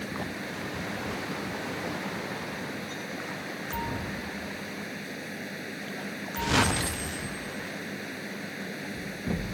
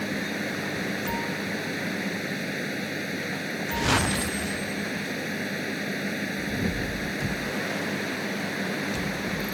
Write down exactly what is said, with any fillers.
(no speech)